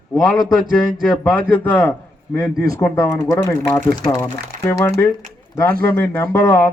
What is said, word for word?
వాళ్ళతో చేయించే బాధ్యత మేము తీసుకుంటామని కూడా మీకు మాటిస్తా ఉన్నా. ఇవ్వండి, దాంట్లో మీ నెంబరు